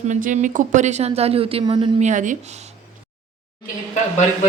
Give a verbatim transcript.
म्हणजे मी खूप परेशान झाली होती म्हणून मी आली. बारीक